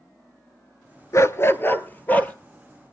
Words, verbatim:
(no speech)